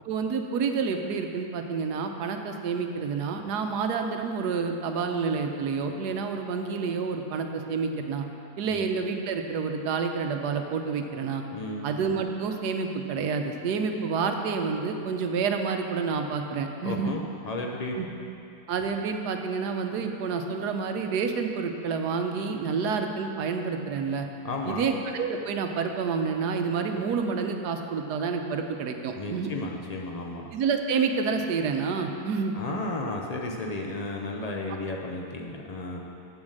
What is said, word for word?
இப்போ வந்து புரிதல் எப்படி இருக்குன்னு பார்த்தீங்கன்னா, பணத்த சேமிக்கிறதுனா, நான் மாதாந்திரம் ஒரு தபால் நிலையத்திலயோ, இல்லைன்னா ஒரு வங்கியிலயோ ஒரு பணத்த சேமிக்கிறேனா, இல்ல எங்க வீட்ல இருக்கிற ஒரு தாளிக்கிற டப்பால போட்டு வைக்கிறேனா, ம். அது மட்டும் சேமிப்பு கிடையாது. சேமிப்பு வார்த்தைய வந்து கொஞ்சம் வேற மாரி கூட நான் பார்க்குறேன். ஓஹோ! அது எப்படி? அது எப்படின்னு பார்த்தீங்கன்னா வந்து, இப்போ நான் சொல்ற மாரி ரேஷன் பொருட்கள வாங்கி நல்லா இருக்குன்னு பயன்படுத்துறேன்ல, ஆமா. இதே கடையில போய் நான் பருப்ப வாங்குனேன்னா, இது மாரி மூணு மடங்கு காசு குடுத்தா தான் எனக்கு பருப்பு கிடைக்கும். நிச்சயமா, நிச்சயமா. ஆமா. இதுல சேமிக்க தானே செய்றேனா? ஆ சரி, சரி. அ நல்ல ஐடியா பண்ணியிருக்கீங்க. ஆ.